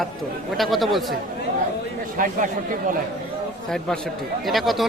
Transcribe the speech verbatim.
ওটা কত বলছে? ষাট বাষট্টি বলে। ষাট বাষট্টি। এটা কত?